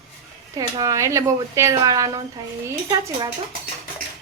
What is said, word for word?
ઠીક. હા એટલે બહુ તેલવાળા ન થાય એ સાચી વાત હો.